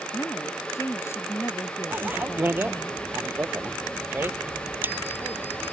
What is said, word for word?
No, drinks have never been easy. You wanna do it? Go for it. Ready?